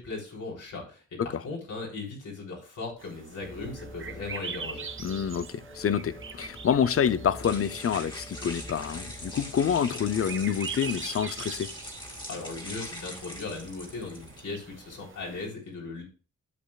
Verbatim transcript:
plaisent souvent aux chats. Et par D'accord. contre, hein, évite les odeurs fortes comme les agrumes, ça peut vraiment les déranger. Hmm, ok, c'est noté. Moi, mon chat, il est parfois méfiant avec ce qu'il connaît pas, hein. Du coup, comment introduire une nouveauté mais sans le stresser? Alors le mieux, c'est d'introduire la nouveauté dans une pièce où il se sent à l'aise et de le